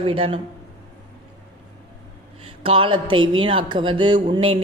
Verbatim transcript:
விடணும். காலத்தை வீணாக்குவது, உன்னை